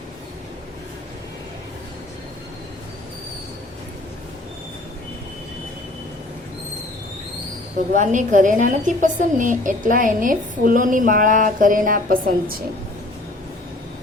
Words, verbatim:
ભગવાનને ઘરેણા નથી પસંદ ને, એટલા એને ફૂલોની માળા ઘરેણા પસંદ છે.